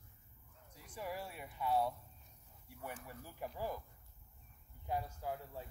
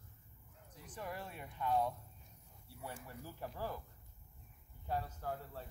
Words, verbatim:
So you saw earlier how when when Luka broke, he kind of started like